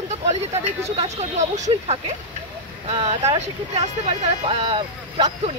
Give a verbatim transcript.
তো কলেজে তাদের কিছু কাজকর্ম অবশ্যই থাকে, তারা সেক্ষেত্রে আসতে পারে, তারা প্রাক্তনী।